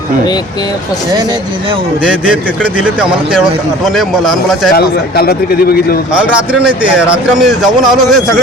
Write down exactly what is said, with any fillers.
एक दे दे तिकडे दिले ते आम्हाला तेवढं आठवण आहे लहान मुलाच्या. काल रात्री कधी बघितलं? काल रात्री नाही, ते रात्री आम्ही जाऊन आलो, ते सगळे